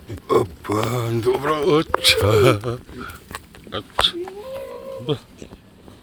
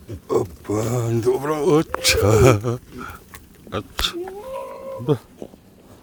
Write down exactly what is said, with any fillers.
Опа, доброго вечора.